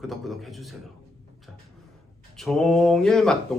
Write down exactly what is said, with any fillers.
끄덕끄덕 해주세요. 자, 종일 맛동